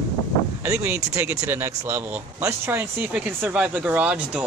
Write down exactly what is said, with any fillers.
I think we need to take it to the next level. Let's try and see if it can survive the garage door.